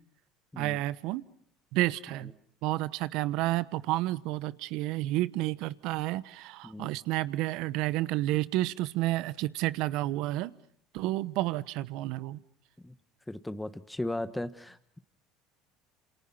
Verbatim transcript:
IPhone best है। बहुत अच्छा कैमरा है, परफॉर्मेंस बहुत अच्छी है, हीट नहीं करता है, और स्नैपड्रैगन का लेटेस्ट उसमें चिपसेट लगा हुआ है, तो बहुत अच्छा फ़ोन है वो। फिर तो बहुत अच्छी बात है।